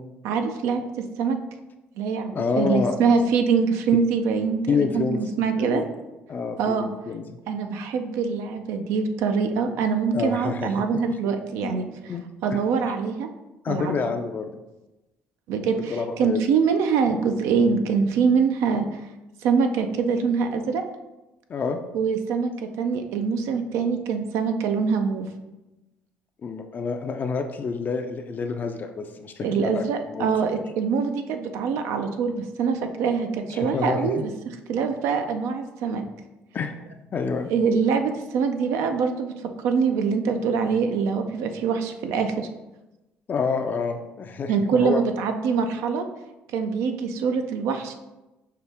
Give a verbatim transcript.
عارف لعبة السمك اللي هي اللي اه اسمها فيدنج فرينزي باين فيلينج تقريبا كان فريندز. اسمها كده. اه فيلينج اه فريندز. انا بحب اللعبة دي بطريقة انا ممكن اقعد اه العبها دلوقتي يعني، ادور عليها على فكرة والعبها عندي برضه بجد. كنت بلعبها كان كتير. في منها جزئين، كان في منها سمكة كده لونها ازرق، اه وسمكة تانية الموسم التاني كان سمكة لونها موف. م- انا انا انا لعبت اللي اللي لونها ازرق، بس مش فاكر العبها كانت الازرق عامله اه ازاي. الموف دي كانت بتعلق على طول، بس انا فاكراها كانت شبهها قوي، بس اختلاف بقى انواع السمك. ايوه. لعبة السمك دي بقى برضو بتفكرني باللي انت بتقول عليه، اللي هو بيبقى فيه وحش في الاخر. اه اه كان ما كل ما هو بتعدي مرحلة كان بيجي صورة الوحش